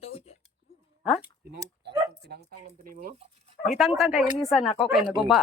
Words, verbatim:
Ha? Tinangtang lang mo. Gitangtang kay Elisa nako kay naguba